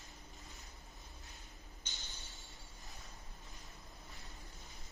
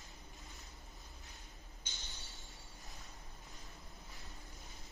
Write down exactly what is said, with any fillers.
(no speech)